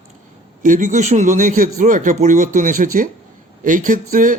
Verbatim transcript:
Education লোনের ক্ষেত্রেও একটা পরিবর্তন এসেছে। এই ক্ষেত্রে